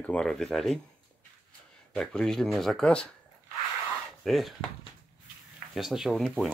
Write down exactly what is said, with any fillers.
Комаров Виталий. Так, привезли мне заказ. Эх, я сначала не понял.